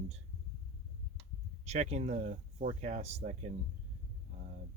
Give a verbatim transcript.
checking the forecast that can uh,